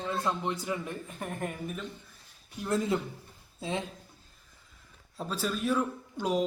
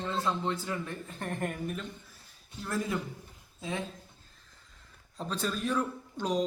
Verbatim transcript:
സംഭവിച്ചിട്ടുണ്ട് എന്നിലും ഇവനിലും. ഏഹ് അപ്പോൾ ചെറിയൊരു വ്ലോഗ്